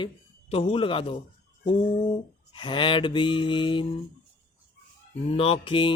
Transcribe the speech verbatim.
तो हु लगा दो, हु हैड बीन नॉकिंग